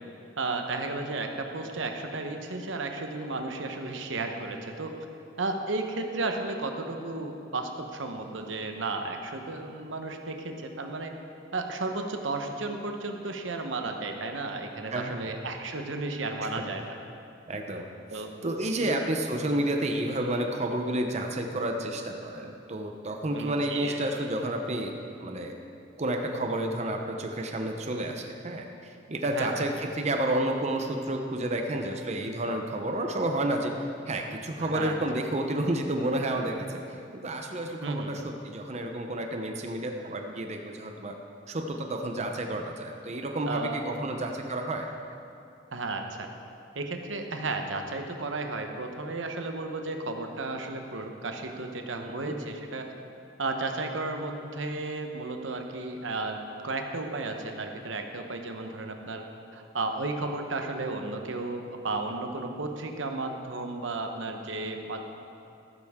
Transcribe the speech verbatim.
আ দেখা গেল যে একটা পোস্টে একশ টা রিচ হয়েছে আর একশ জন মানুষই আসলে শেয়ার করেছে। তো আ এই ক্ষেত্রে আসলে কতটুকু বাস্তবসম্মত যে না একশ জন মানুষ দেখেছে। তার মানে আ সর্বোচ্চ দশ জন পর্যন্ত শেয়ার মারা যায়, তাই না? এখানে তো হ্যাঁ, হ্যাঁ। আসলে একশ জনই শেয়ার মারা যায় না। একদম। তো তো এই যে আপনি সোশ্যাল মিডিয়াতে এইভাবে মানে খবরগুলি যাচাই করার চেষ্টা করেন। তো তখন কি উম মানে এই জি। জিনিসটা আসলে যখন আপনি মানে কোন একটা খবরের ধরেন আপনার চোখের সামনে চলে আসে, হ্যাঁ? এটা হ্যাঁ, হ্যাঁ। যাচাইয়ের ক্ষেত্রে কি আবার অন্য কোন সূত্র খুঁজে দেখেন যে আসলে এই ধরনের খবর অনেক সময় হয় না যে হ্যাঁ, কিছু খবর হ্যাঁ, এরকম হ্যাঁ। দেখে অতিরঞ্জিত মনে হয় আমাদের কাছে। কিন্তু আসলে, আসলে হুম, হুম। খবরটা সত্যি যখন এরকম কোন একটা মেইনস্ট্রিম মিডিয়াতে আবার গিয়ে দেখবে যে হয়তোবা সত্যতা তখন যাচাই করা যায়। তো এইরকম ভাবে কি আ কখনো যাচাই করা হয়? হ্যাঁ, আচ্ছা। এক্ষেত্রে হ্যাঁ, যাচাই তো করাই হয়। প্রথম এই আসলে বলব যে খবরটা আসলে প্রকাশিত যেটা হয়েছে সেটা আ যাচাই করার মধ্যে মূলত আরকি আ কয়েকটা উপায় আছে। তার ভিতরে একটা উপায় যেমন ধরেন আপনার আ ওই খবরটা আসলে অন্য কেউ বা অন্য কোন পত্রিকা মাধ্যম বা আপনার যে পা